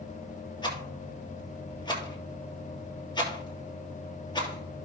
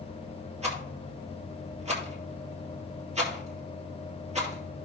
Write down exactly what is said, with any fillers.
(no speech)